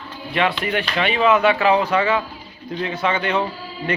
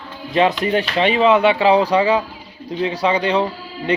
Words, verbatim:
Jersey ਤੇ ਸ਼ਾਹੀਵਾਲ ਦਾ cross ਹੈਗਾ, ਤੁਸੀਂ ਵੇਖ ਸਕਦੇ ਹੋ।